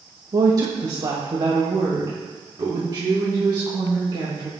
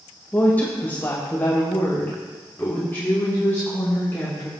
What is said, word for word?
Roy took the slap without a word, but withdrew into his corner again for